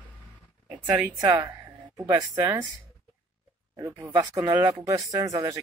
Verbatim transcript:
Carica pubescens lub Vasconella pubescens, zależy